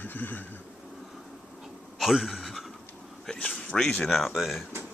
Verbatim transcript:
It's freezing out there.